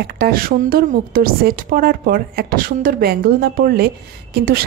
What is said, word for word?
একটা সুন্দর মুক্তোর সেট পরার পর একটা সুন্দর ব্যাঙ্গল না পরলে কিন্তু